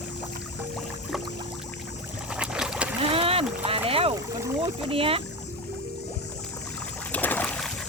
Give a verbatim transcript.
มาแล้วมาดูจุดเนี้ย